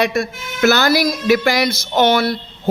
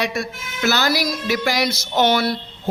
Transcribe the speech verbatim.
that planning depends on